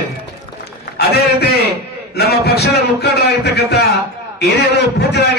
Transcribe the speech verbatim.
ಅದೇ ರೀತಿ ನಮ್ಮ ಪಕ್ಷದ ಮುಖಂಡರಾಗಿರ್ತಕ್ಕಂಥ ಹಿರಿಯರು ಪೂಜ್ಯರಾಗಿ